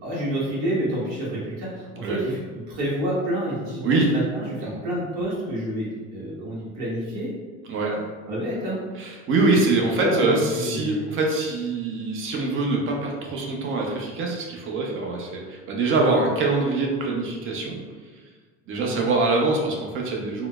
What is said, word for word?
Ah, j'ai une autre idée, mais tant pis, je la ferai plus tard. En fait, il f Vas-y. prévois plein il dit: «Dès ce Oui. matin, je vais faire plein de posts que je vais, heu, comment on dit? Planifier». Ouais. Pas bête, hein? Oui, oui, c'est en fait, heu, Voilà, c'est si en fait, si si on veut ne pas perdre trop son temps à être efficace, c'est ce qu'il faudrait faire, ouais, c'est bah, déjà avoir un calendrier de planification. Déjà savoir à l'avance parce qu'en fait, il y a des jours